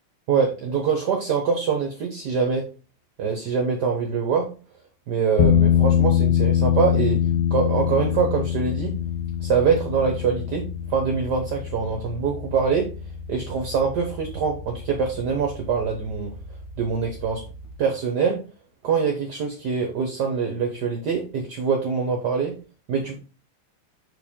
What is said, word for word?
Ouais, donc euh, je crois que c'est encore sur Netflix si jamais, euh, si jamais tu as envie de le voir. Mais, euh, mais franchement, c'est une série sympa. Et quand- encore une fois, comme je te l'ai dit, ça va être dans l'actualité. Fin deux mille vingt-cinq, tu vas en entendre beaucoup parler. Et je trouve ça un peu frustrant. En tout cas, personnellement, je te parle là de mon, de mon expérience personnelle. Quand il y a quelque chose qui est au sein de l'actualité et que tu vois tout le monde en parler, mais tu